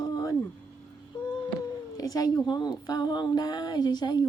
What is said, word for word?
ใช้ใช้อยู่ห้องเฝ้าห้องได้ใช้ใช้อยู่